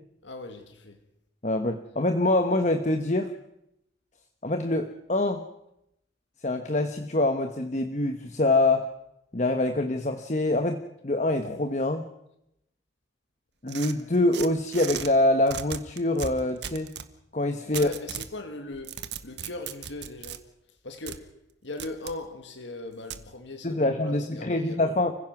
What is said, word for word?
Ah ouais, j'ai kiffé. Euh, ouais. En fait, moi, moi, je vais te dire, en fait, le un c'est un classique, tu vois, en mode c'est le début, tout ça. Il arrive à l'école des sorciers. En fait, le un est trop bien. Le deux aussi, avec la, la voiture, euh, tu sais, quand il se Ouais, fait. mais c'est quoi le, le, le cœur du deux déjà? Parce que il y a le un où c'est euh, bah, le premier, Tu sais, c'est c'est la chambre voilà, des c'est secrets, Hermione. juste la fin.